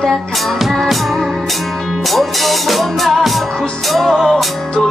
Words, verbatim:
したかな。